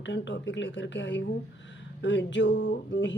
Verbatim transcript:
topic लेकर के आई हूँ जो